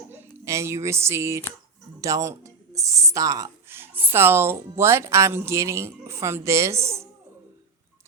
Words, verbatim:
and you received don't stop. So what I'm getting from this